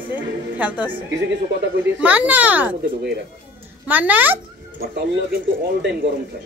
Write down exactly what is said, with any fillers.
খেলতাছে কিছু কিছু কথা কই দিয়েছে মান্নাত মধ্যে ঢুকাই রাখ মান্নাত ওর তল্ল কিন্তু অল টাইম গরম থাকে